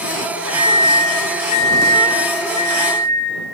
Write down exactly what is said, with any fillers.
(no speech)